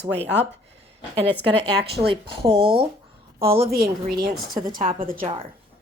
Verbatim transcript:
way up, and it's going to actually pull all of the ingredients to the top of the jar.